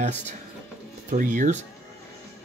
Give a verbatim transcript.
Last three years.